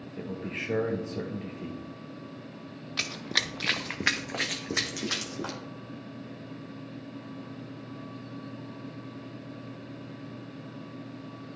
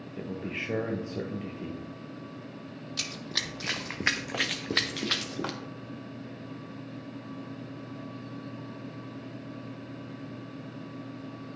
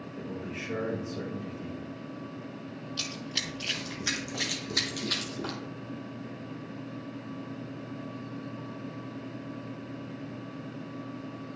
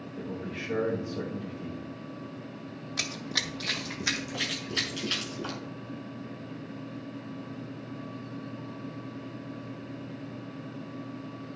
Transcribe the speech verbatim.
It will be sure and certain defeat.